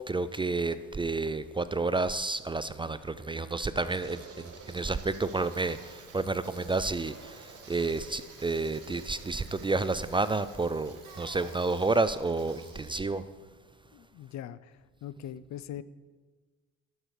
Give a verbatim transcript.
creo que de cuatro horas a la semana, creo que me dijo. No sé también en, en, en ese aspecto cuál me, cuál me recomendás, si, eh, si eh, distintos días a la semana por, no sé, una o dos horas o intensivo. Ya, ok, pues... Eh...